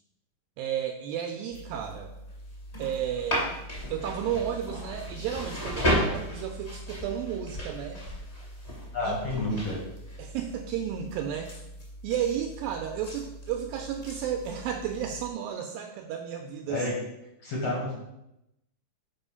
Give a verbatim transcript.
É, e aí, cara, é, eu tava no ônibus, né? E geralmente quando eu tô no ônibus eu fico escutando música, né? Ah, quem nunca? Quem nunca, né? E aí, cara, eu fico, eu fico achando que isso é a trilha sonora, saca? Da minha vida. Assim. É, você tá